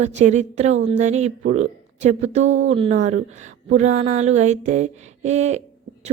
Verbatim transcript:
చరిత్ర ఉందని ఇప్పుడు చెబుతూ ఉన్నారు. పురాణాలు అయితే ఏ